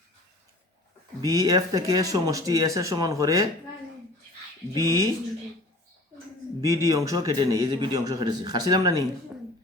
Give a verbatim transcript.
B F থেকে সমষ্টি S এর সমান করে বি বিডি অংশ কেটে নেই। এই যে বিডি অংশ কেটেছি, খাটছিলাম না নি?